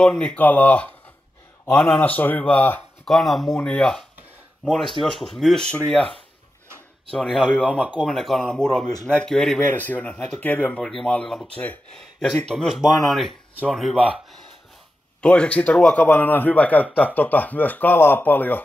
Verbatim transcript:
tonnikalaa, ananas on hyvää, kananmunia, monesti joskus mysliä. Se on ihan hyvä, oma omenakanana muromysli. Näitäkin on eri versioina, näitä on kevyempäkin mallilla, mutta se. Ja sitten on myös banaani, se on hyvä. Toiseksi siitä ruokavaliona on hyvä käyttää tota, myös kalaa paljon.